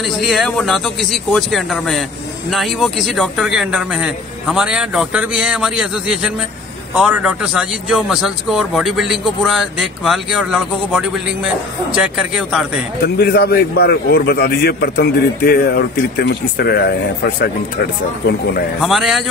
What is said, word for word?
इसलिए है वो ना तो किसी कोच के अंडर में है, ना ही वो किसी डॉक्टर के अंडर में है। हमारे यहाँ डॉक्टर भी हैं हमारी एसोसिएशन में, और डॉक्टर साजिद जो मसल्स को और बॉडी बिल्डिंग को पूरा देखभाल के और लड़कों को बॉडी बिल्डिंग में चेक करके उतारते हैं। तनवीर साहब एक बार और बता दीजिए, प्रथम द्वितीय और तृतीय में किस तरह आए हैं, फर्स्ट सेकंड थर्ड सर कौन कौन आए हैं हमारे यहाँ?